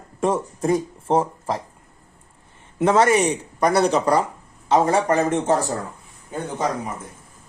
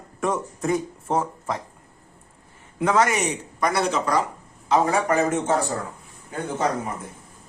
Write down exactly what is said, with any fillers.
Two three four five இந்த மாதிரி பண்ணதுக்கப்புறம் அவங்கள பழையபடி உட்கார சொல்லணும். எழுந்து உட்காருங்கம்மா. அப்படி